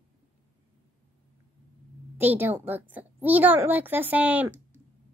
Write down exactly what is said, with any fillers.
They don't look, the, we don't look the same.